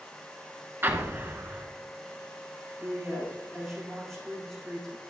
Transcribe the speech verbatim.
E uh, as she marched through the streets